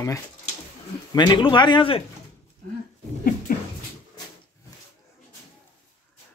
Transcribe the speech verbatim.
मैं मैं निकलूं बाहर यहाँ से।